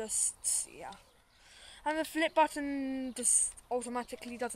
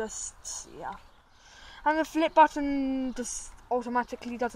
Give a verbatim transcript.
just, yeah. And the flip button just automatically does